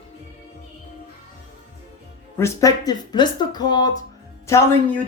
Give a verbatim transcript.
respective blister card telling you